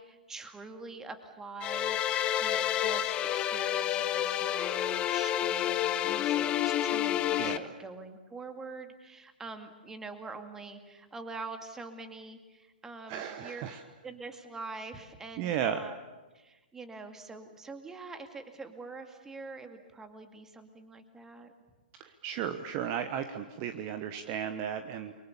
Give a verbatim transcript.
truly apply, you know, this experience and this knowledge and truly use it going forward. Um, you know, we're only allowed so many um, years in this life, and Yeah. um, you know, so so yeah, if it if it were a fear, it would probably be something like that. Sure, sure. And I, I completely understand that. And